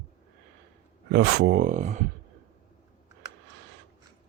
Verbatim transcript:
Jag får